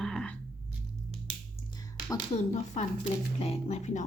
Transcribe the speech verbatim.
นะคะเมื่อคืนก็ฝันแปลกๆนะพี่น้อง